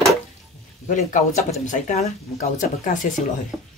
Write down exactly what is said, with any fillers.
如果你夠汁啊就唔使加啦，唔夠汁啊加些少落去。